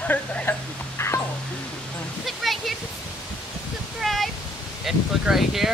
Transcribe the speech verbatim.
Ow! Click right here to subscribe. And click right here.